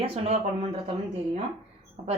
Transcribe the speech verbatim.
சுண்டக்காய் குழம்புன்றதாலும் தெரியும். அப்போ